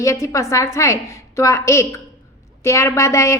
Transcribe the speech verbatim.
અહીંયાથી પસાર થાય તો આ એક, ત્યારબાદ આ